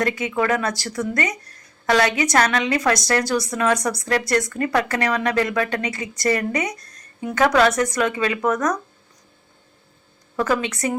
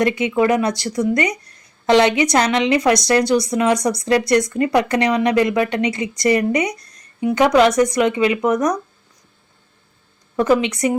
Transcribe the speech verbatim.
అందరికీ కూడా నచ్చుతుంది. అలాగే ఛానల్ని ఫస్ట్ టైం చూస్తున్న వారు సబ్స్క్రైబ్ చేసుకుని పక్కనే ఉన్న బెల్ బటన్ని క్లిక్ చేయండి. ఇంకా ప్రాసెస్లోకి వెళ్ళిపోదాం. ఒక మిక్సింగ్